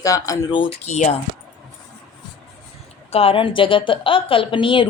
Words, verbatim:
का अनुरोध किया। कारण जगत अकल्पनीय